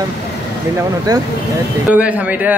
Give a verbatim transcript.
Bintang Hotel. So guys, kami dah